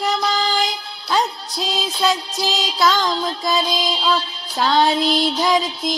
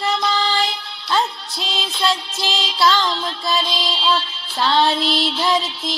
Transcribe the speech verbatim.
कमाए, अच्छे सच्चे काम करे और सारी धरती